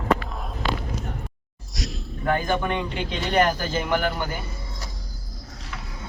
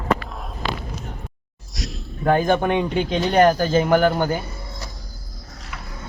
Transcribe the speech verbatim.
Guys आपण entry केलेली आहे आता जयमल्हारमध्ये.